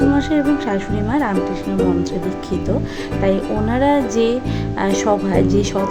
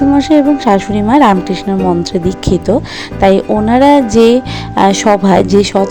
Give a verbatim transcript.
শ্বশুরমশাই এবং শাশুড়ি মা রামকৃষ্ণের মন্ত্রে দীক্ষিত, তাই ওনারা যে সভায় যে সৎ